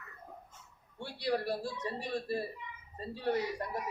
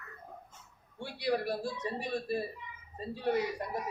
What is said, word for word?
தூக்கியவர்கள் வந்து செஞ்சிலுத்து செஞ்சிலுவை சங்கத்தை